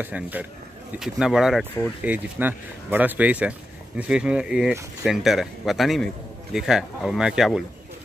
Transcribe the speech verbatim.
Centre, इतना बड़ा red fort, ये जितना बड़ा स्पेस है, इन स्पेस में ये सेंटर है, पता नहीं मेरे को लिखा है, अब मैं क्या बोलूँ।